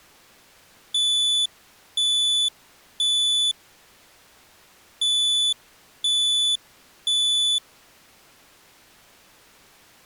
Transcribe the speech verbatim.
(no speech)